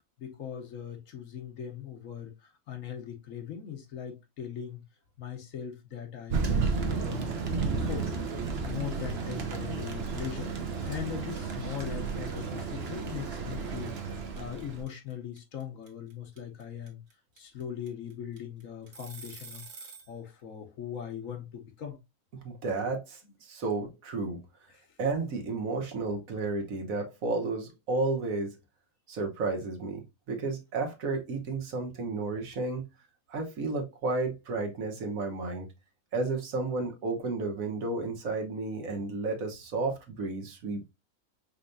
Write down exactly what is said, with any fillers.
because uh, choosing them over unhealthy craving is like telling myself that I deserve more than temporary pleasure. And this small act kind of discipline makes me feel uh, emotionally stronger, almost like I am slowly rebuilding the foundation of, of uh, who I want to become. That's so true. And the emotional clarity that follows always surprises me because after eating something nourishing, I feel a quiet brightness in my mind, as if someone opened a window inside me and let a soft breeze sweep